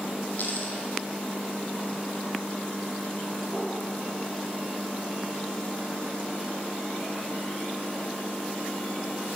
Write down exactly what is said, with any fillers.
(no speech)